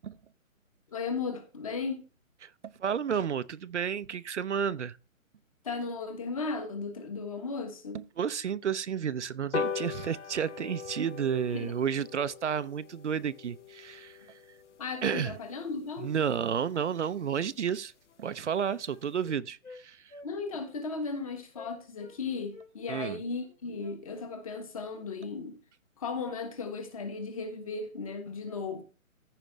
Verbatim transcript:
Oi, amor, tudo bem? Fala, meu amor, tudo bem? O que que você manda? Tá no intervalo do, tra- do almoço? Tô sim, tô sim, vida. Você não nem tinha até te atendido. É, Hoje o troço tá muito doido aqui. Ah, eu tô te atrapalhando, então? Não, não, não, longe disso. Pode falar, sou todo ouvidos. Não, então, porque eu tava vendo umas fotos aqui, e Hum, aí eu tava pensando em qual momento que eu gostaria de reviver, né, de novo.